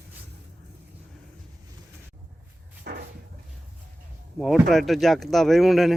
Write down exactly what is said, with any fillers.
ਬਹੁਤ ਟਰੈਕਟਰ ਚੱਕਤਾ ਬਈ ਮੁੰਡੇ ਨੇ।